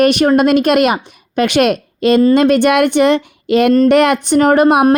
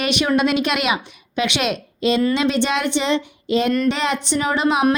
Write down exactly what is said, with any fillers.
ദേഷ്യമുണ്ടെന്ന് എനിക്കറിയാം. പക്ഷേ എന്ന് വിചാരിച്ച് എൻ്റെ അച്ഛനോടും അമ്മ